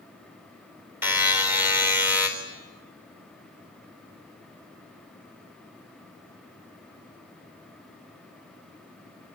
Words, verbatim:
(no speech)